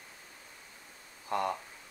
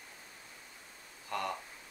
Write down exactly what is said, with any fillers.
好。